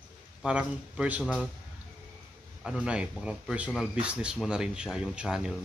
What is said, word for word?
parang personal, ano na eh, parang personal business mo na rin siya, yung channel